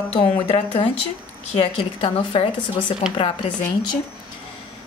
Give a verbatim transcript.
batom hidratante, que é aquele que tá na oferta, se você comprar presente.